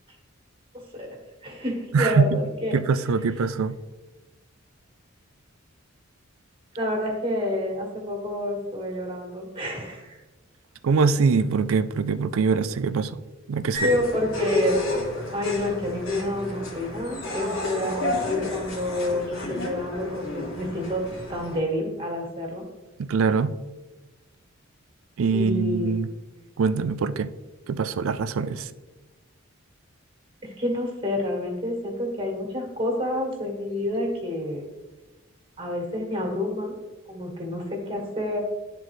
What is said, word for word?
No sé. La verdad ¿Qué que pasó? ¿Qué pasó? La verdad es que hace poco estuve llorando. ¿Cómo así? ¿Por qué? ¿Por qué? ¿Por qué lloraste? ¿Qué pasó? ¿De qué se...? Digo, porque hay una que mi prima, mi sobrina, este, hacía así cuando yo estoy llorando porque me siento tan débil al hacerlo. Claro. Y Y cuéntame por qué. ¿Qué pasó? Las razones. es que no sé, realmente siento que hay muchas cosas en mi vida que a veces me abruman, como que no sé qué hacer.